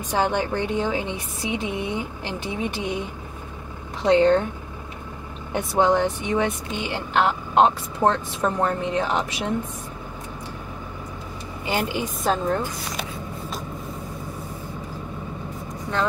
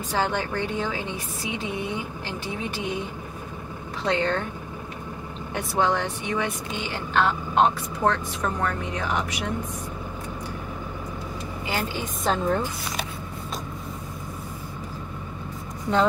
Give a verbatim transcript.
satellite radio, and a C D and D V D player, as well as U S B and aux ports for more media options, and a sunroof. Now